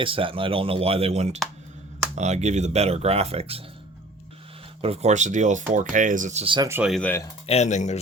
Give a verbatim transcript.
set, and I don't know why they wouldn't uh, give you the better graphics. But of course, the deal with four K is it's essentially the ending. There's